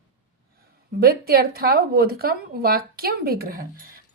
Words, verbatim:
वृत्त्यर्थावबोधकम वाक्यम विग्रह।